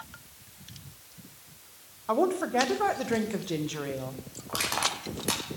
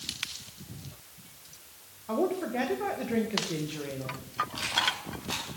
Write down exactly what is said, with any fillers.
I won't forget about the drink of ginger ale.